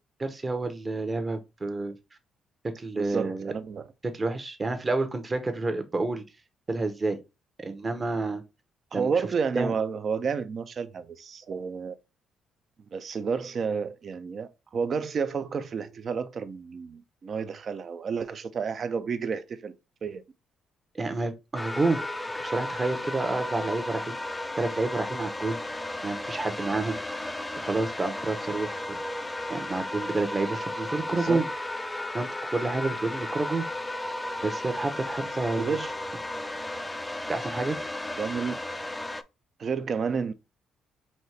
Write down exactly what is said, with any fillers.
كارثي أول لعبة ب- بشكل بالظبط. انا ب- بشكل وحش. يعني أنا في الأول كنت فاكر بقول شالها إزاي، إنما هو لما برضه يعني هو شفتها. هو جامد ان هو شالها، بس بس جارسيا يعني هو جارسيا فكر في الاحتفال اكتر من ان هو يدخلها، وقال لك اشوطها اي حاجه وبيجري يحتفل حرفيا. يعني ما هو جون. بصراحة تخيل كده أربع لعيبة رايحين، ثلاث لعيبة رايحين على الجون، ما فيش حد معاهم، وخلاص بقى انفراد صريح و- يعني مع الجون بثلاث لعيبة، فالمفروض الكرة جون. بالظبط. منطق كل حاجة بتقول إن الكرة جون، بس هي اتحطت حتى وغش، مش مش أحسن حاجة. لان غير كمان ان